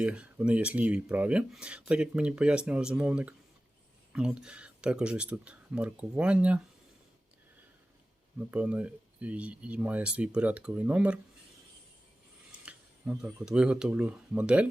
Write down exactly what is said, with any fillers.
вони є ліві і праві, так як мені пояснював замовник. От. Також ось тут маркування. Напевно, і має свій порядковий номер. Отак от виготовлю модель.